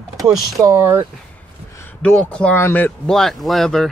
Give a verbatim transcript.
push start, dual climate, black leather.